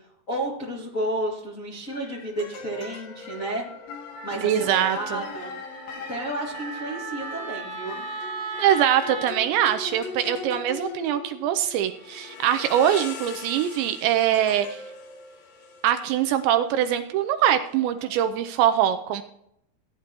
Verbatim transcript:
outros gostos, um estilo de vida diferente, né? Mais exato. Então eu acho que influencia também, viu? Exato, eu também acho. Eu, eu tenho a mesma opinião que você. Hoje, inclusive, é, aqui em São Paulo, por exemplo, não é muito de ouvir forró, como